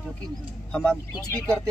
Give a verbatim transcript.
क्योंकि हम कुछ भी करते